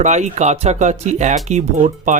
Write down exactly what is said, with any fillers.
প্রায় কাছাকাছি একই ভোট পায়।